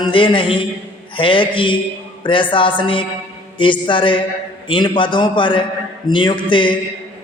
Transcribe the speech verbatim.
संदेह नहीं है कि प्रशासनिक स्तर इन पदों पर नियुक्त